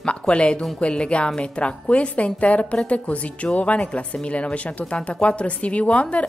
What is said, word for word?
Ma qual è dunque il legame tra questa interprete così giovane, classe millenovecentottantaquattro, e Stevie Wonder?